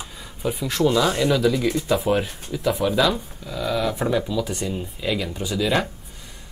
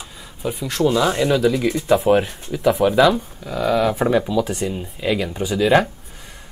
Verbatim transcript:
For funksjoner er nødt til å ligge utenfor, utenfor dem, for de er på en måte sin egen prosedyre.